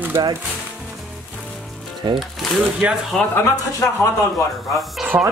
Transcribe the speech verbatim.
Bag. Hey. Dude, he has hot. I'm not touching that hot dog water, bro. Hot